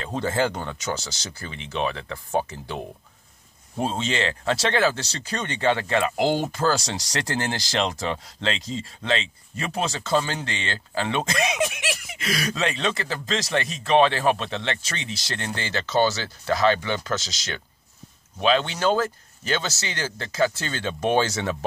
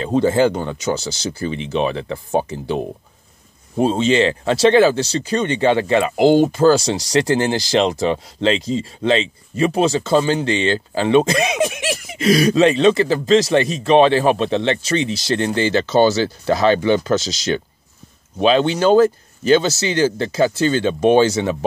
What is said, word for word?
Who the hell gonna trust a security guard at the fucking door? Who, yeah, and check it out. The security guard got an old person sitting in a shelter, like he, like you're supposed to come in there and look, like look at the bitch like he guarding her, but the electricity shit in there that cause it the high blood pressure shit. Why we know it? You ever see the the criteria, the boys in the